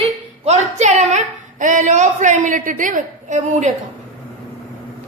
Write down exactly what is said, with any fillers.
കുറച്ച് നേരം ലോ ഫ്ലെയിമിൽ ഇട്ടിട്ട് മൂടി വെക്കാം.